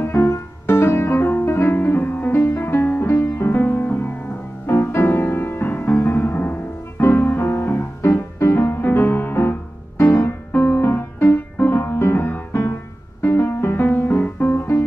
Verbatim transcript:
(no speech)